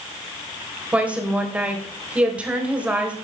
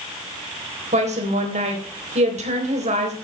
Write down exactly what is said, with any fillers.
Twice in one night he had turned his eyes